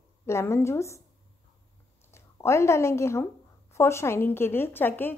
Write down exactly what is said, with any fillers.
Lemon juice. Oil डालेंगे हम for shining के लिए, ताकि